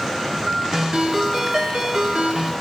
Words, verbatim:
(no speech)